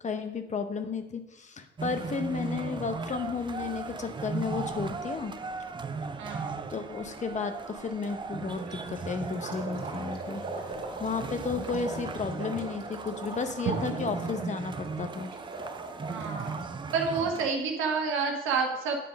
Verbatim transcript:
कहीं भी प्रॉब्लम नहीं थी। पर फिर मैंने वर्क फ्रॉम होम लेने के चक्कर में वो छोड़ दिया, तो उसके बाद तो फिर मेरे को बहुत दिक्कतें दूसरी कंपनी को। वहाँ पे तो कोई ऐसी प्रॉब्लम ही नहीं थी कुछ भी, बस ये था कि ऑफिस जाना पड़ता था। हाँ, पर वो सही भी था यार, साथ सब